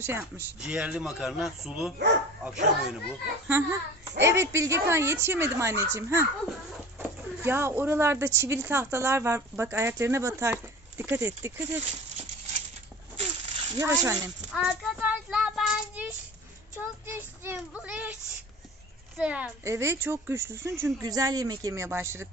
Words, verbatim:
Şey yapmış. Ciğerli makarna, sulu, akşam oyunu bu. Evet Bilgekan, yetişemedim anneciğim. Ha. Ya oralarda çivili tahtalar var. Bak ayaklarına batar. Dikkat et, dikkat et. Yavaş annem. Arkadaşlar ben düş, çok düştüm. Buraya çıktım. Evet çok güçlüsün çünkü güzel yemek yemeye başladık.